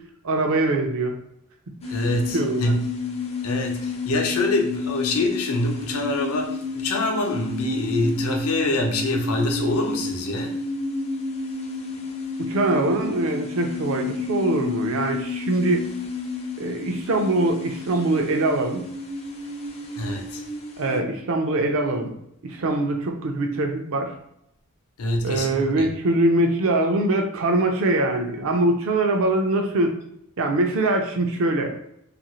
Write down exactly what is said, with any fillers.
Arabaya benziyor. Evet. Diyorum Evet. Ya şöyle o şeyi düşündüm. Uçan araba, uçan arabanın bir e, trafiğe veya bir şeye faydası olur mu sizce? uçan arabanın e, ses faydası olur mu? Yani şimdi e, İstanbul'u İstanbul'u ele alalım. Evet. E, İstanbul'u ele alalım. İstanbul'da çok kötü bir trafik var. Evet, E, kesinlikle. ve çözülmesi lazım ve karmaşa yani. Ama uçan arabaları nasıl? Yani mesela şimdi şöyle.